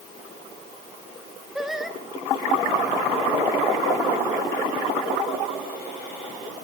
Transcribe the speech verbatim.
(no speech)